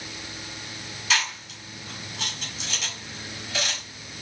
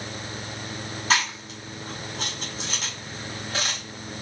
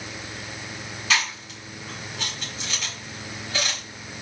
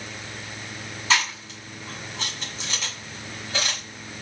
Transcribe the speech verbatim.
(no speech)